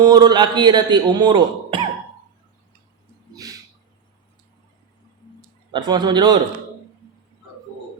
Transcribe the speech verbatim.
umurul akhirati umuru marfu' majrur